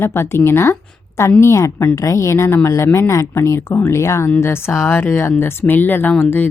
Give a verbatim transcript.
பார்த்தீங்கன்னா தண்ணி ஆட் பண்ணுறேன். ஏன்னா நம்ம லெமன் ஆட் பண்ணியிருக்கோம் இல்லையா, அந்த சாறு அந்த ஸ்மெல்லெல்லாம் வந்து